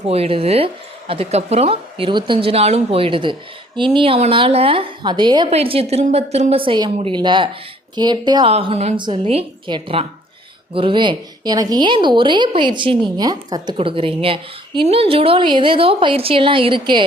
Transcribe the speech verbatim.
போயிடுது. அதுக்கப்புறம் இருபத்தஞ்சு நாளும் போயிடுது. இனி அவனால் அதே பயிற்சியை திரும்ப திரும்ப செய்ய முடியல, கேட்டே ஆகணும்னு சொல்லி கேட்டுறான். குருவே, எனக்கு ஏன் இந்த ஒரே பயிற்சி நீங்கள் கற்றுக் கொடுக்குறீங்க? இன்னும் ஜுடோவில் எதேதோ பயிற்சியெல்லாம் இருக்கே,